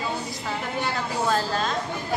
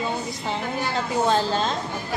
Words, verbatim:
Yung isang katiwala.